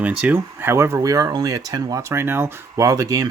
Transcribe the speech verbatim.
into. However, we are only at ten watts right now, while the game